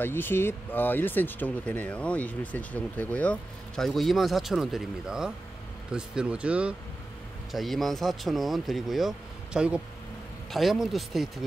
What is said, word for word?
이십일 센티미터 정도 되네요. 이십일 센티미터 정도 되고요. 자, 이거 이만 사천 원 드립니다. 더스트 노즈. 자, 이만 사천 원 드리고요. 자, 이거 다이아몬드 스테이트